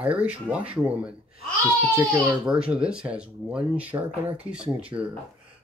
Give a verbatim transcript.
Irish washerwoman. This particular version of this has one sharp in our key signature.